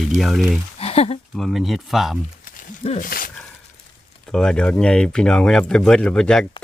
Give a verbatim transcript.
เดียวเลย มันเป็นเฮ็ดฟาร์มเพราะว่าดอกใหญ่พี่น้องเพิ่นเอาไปเบิดแล้วบ่จัก